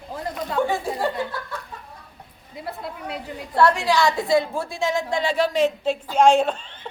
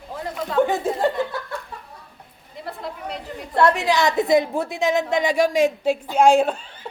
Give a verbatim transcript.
Oo, oh, nagbabawas talaga. Hindi masarap yung medyo may... Sabi ni Ate Sel, buti na lang talaga medtech si Ira.